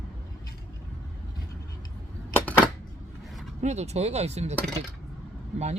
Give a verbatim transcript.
그래도 조회가 있습니다. 그렇게 많이